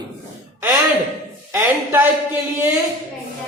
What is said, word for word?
and N type के लिए